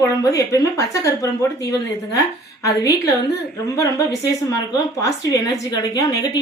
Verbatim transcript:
போடும்போது எப்பயுமே பச்சை கற்பூரம் போட்டு தீபம் ஏற்றுங்க. அது வீட்டில் வந்து ரொம்ப ரொம்ப விசேஷமாக இருக்கும். பாசிட்டிவ் எனர்ஜி கிடைக்கும். நெகட்டிவ்